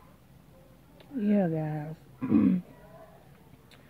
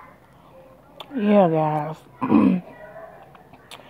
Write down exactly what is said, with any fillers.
Yeah, guys.